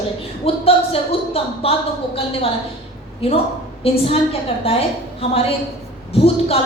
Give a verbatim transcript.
उत्तम से उत्तम बातों को करने वाला, यू नो इंसान क्या करता है, हमारे भूतकाल